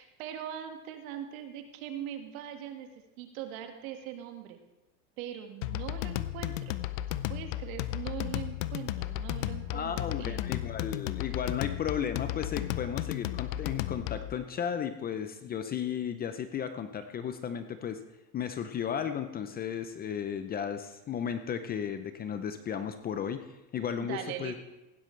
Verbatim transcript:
Pero antes, antes de que me vaya, necesito darte ese nombre. Pero no lo encuentro. ¿Puedes creer? No lo encuentro, no lo Ah, encuentro. hombre, Sí. igual, igual no hay problema, pues eh, podemos seguir con- en contacto en chat y pues yo sí, ya sí te iba a contar que justamente pues me surgió algo, entonces eh, ya es momento de que, de que nos despidamos por hoy. Igual un gusto Dale, pues, listo.